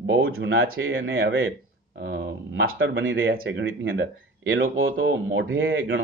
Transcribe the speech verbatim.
બહુ જૂના છે અને હવે માસ્ટર બની રહ્યા છે ગણિતની અંદર, એ લોકો તો મોઢે ગણ